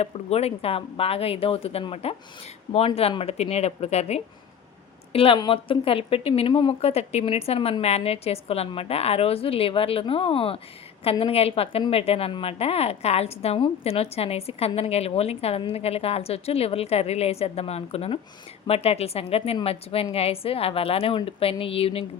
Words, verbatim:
అప్పుడు కూడా ఇంకా బాగా ఇదవుతుంది అనమాట, బాగుంటుంది అనమాట తినేటప్పుడు కర్రీ. ఇలా మొత్తం కలిపెట్టి మినిమం ఒక థర్టీ మినిట్స్ అని మనం మ్యారినేట్ చేసుకోవాలన్నమాట. ఆ రోజు లివర్లను కందనకాయలు పక్కన పెట్టాను అనమాట, కాల్చుదాము తినొచ్చు అనేసి. కందనకాయలు ఓన్లీ కందనకాయలు కాల్చవచ్చు, లివర్లు కర్రీలు వేసేద్దాం అనుకున్నాను. బట్ అట్ల సంగతి నేను మర్చిపోయాను గాయస్, అవి అలానే ఉండిపోయినాయి. ఈవినింగ్